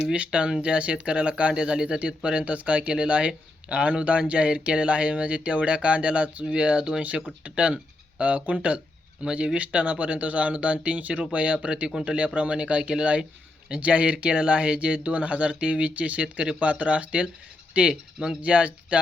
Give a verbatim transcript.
वीस टन ज्या शेतकऱ्याला कांदे झाले तर तिथपर्यंतच काय केलेलं आहे, अनुदान जाहीर केलेलं आहे. म्हणजे तेवढ्या कांद्यालाच दोनशे टन क्विंटल म्हणजे वीस टनापर्यंतचं अनुदान तीनशे रुपया प्रति क्विंटल याप्रमाणे काय केलेलं आहे, जाहीर केलेलं आहे. जे दोन हजार तेवीसचे शेतकरी पात्र असतील ते मग ज्या